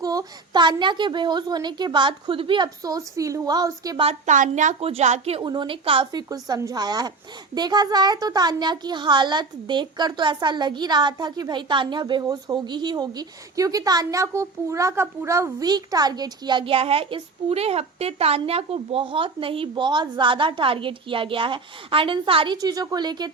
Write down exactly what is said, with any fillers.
को तान्या के बेहोश होने के बाद खुद भी अफसोस फील हुआ। उसके बाद तान्या को जाके उन्होंने काफ़ी कुछ समझाया है। देखा जाए तो तान्या की हालत देखकर तो ऐसा लग ही रहा था कि भाई तान्या बेहोश होगी ही होगी, क्योंकि तान्या को पूरा का पूरा वीक टारगेट किया गया है। इस पूरे हफ्ते तान्या को बहुत नहीं बहुत ज़्यादा टारगेट किया गया है एंड इन सारी चीज़ों को लेके